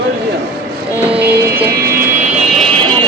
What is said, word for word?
এই যে